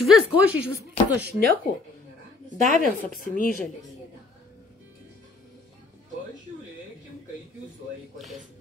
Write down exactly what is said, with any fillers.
Visko, aš iš vis to šneku. Davėns apsimyžėlis. Pažiūrėkim, kaip jūs laikotės.